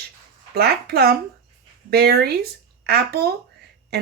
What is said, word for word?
black plum, berries, apple,